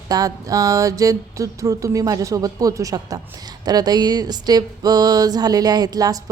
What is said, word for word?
त्या जे थ्रू तुम्ही माझ्यासोबत पोचू शकता. तर आता ही स्टेप झालेले आहेत. लास्ट